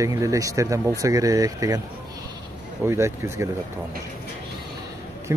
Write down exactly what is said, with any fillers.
жеңил эле иштерден болсо керек деген ойду айткыбыз келип атат.